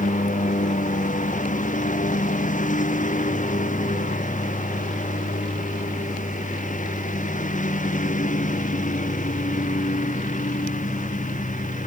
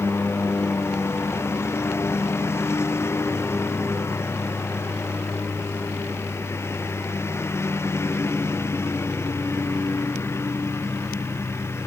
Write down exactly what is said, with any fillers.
(no speech)